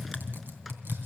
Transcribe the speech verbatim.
(no speech)